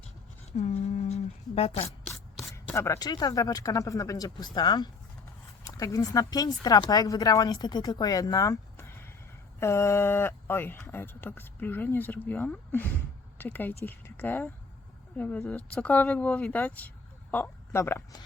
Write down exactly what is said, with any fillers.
Hmm, B T. Dobra, czyli ta zdrapeczka na pewno będzie pusta. Tak więc na pięć zdrapek wygrała niestety tylko jedna. Eee, oj, a ja to tak zbliżenie zrobiłam. Czekajcie chwilkę, żeby cokolwiek było widać. O, dobra.